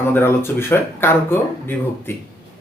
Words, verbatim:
আমাদের আলোচ্য বিষয় কারক বিভক্তি।